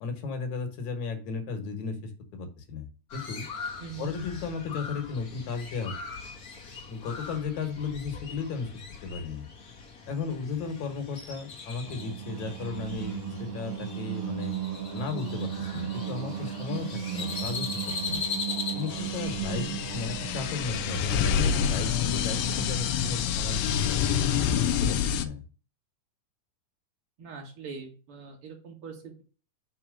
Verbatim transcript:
অনেক সময় দেখা যাচ্ছে যে আমি একদিনের কাজ দুই দিনেও শেষ করতে পারতেছি না। কিন্তু হুম, হুম। পরের দিন তো আমাকে যথারীতি নতুন কাজ দেয়া হচ্ছে। গতকাল যে কাজগুলো দিয়েছে সেগুলোই তো আমি শেষ করতে পারিনি। এখন ঊর্ধ্বতন কর্মকর্তা আমাকে দিচ্ছে যার কারণে আমি এই বিষয়টা তাকে মানে না বলতে পারতেছি না। কিন্তু আমার তো সময়ও থাকছে না, কাজও শেষ হচ্ছে না। তিনি কি একটা দায়িত্ব মানে একটা চাপের মধ্যে আছে। এই দায়িত্ব দায়িত্বটাকে আমি কিভাবে সামাল দিতে পারি? বুঝতে পারতেছি না। না আসলেই আ এরকম পরিস্থিতি